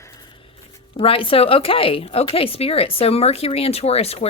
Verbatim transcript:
Right, so, okay, okay, Spirit. So Mercury and Taurus square